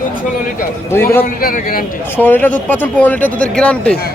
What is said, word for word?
ষোলো লিটার ষোলো লিটার দুধ পাচ্ছেন, পনেরো লিটার দুধের গ্যারান্টি।